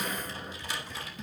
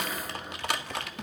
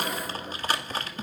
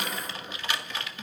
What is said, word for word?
(no speech)